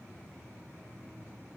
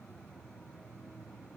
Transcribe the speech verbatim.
(no speech)